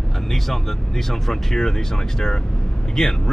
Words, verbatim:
a Nissan, the Nissan Frontier, the Nissan Xterra. Again,